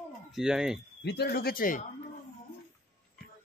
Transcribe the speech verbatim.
কি জানি ভিতরে ঢুকেছে।